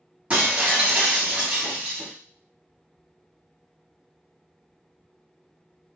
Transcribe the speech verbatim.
(no speech)